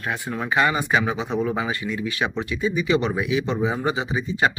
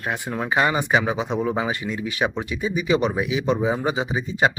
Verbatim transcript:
হ্যাঁ সিনেমান খান, আজকে আমরা কথা বলবো বাংলাদেশের নির্বিশ্বাস পরিচিতির দ্বিতীয় পর্বে। এই পর্বে আমরা যথারীতি চারটা